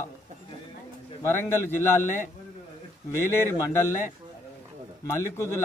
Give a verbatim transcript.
Warangal జిల్లాలనే Veleri మండల్నే మల్లికుదుల